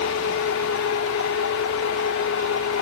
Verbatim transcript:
(no speech)